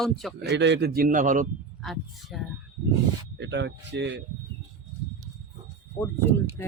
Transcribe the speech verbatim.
এটা এটা জিন্না ভারত। আচ্ছা, এটা হচ্ছে অর্জুন।